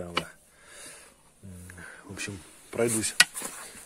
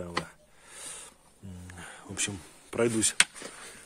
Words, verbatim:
В общем, пройдусь